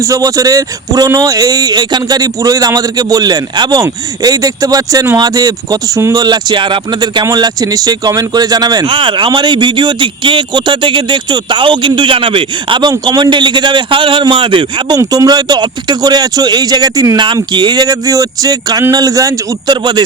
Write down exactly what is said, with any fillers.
তিনশো বছরের পুরনো এই এখানকারই পুরোহিত আমাদেরকে বললেন। এবং এই দেখতে পাচ্ছেন মহাদেব কত সুন্দর লাগছে, আর আপনাদের কেমন লাগছে নিশ্চয়ই কমেন্ট করে জানাবেন। আর আমার এই ভিডিওটি কে কোথা থেকে দেখছো তাও কিন্তু জানাবে এবং কমেন্টে লিখে যাবে হর হর মহাদেব। এবং তোমরা হয়তো অপেক্ষা করে আছো এই জায়গাটির নাম কি। এই জায়গাটি হচ্ছে কর্নলগঞ্জ, উত্তরপ্রদেশ।